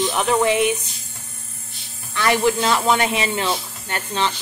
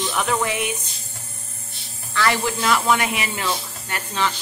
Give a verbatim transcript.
Other ways, I would not want to hand milk. That's not